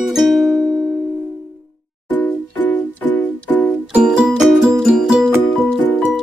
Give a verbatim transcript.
(no speech)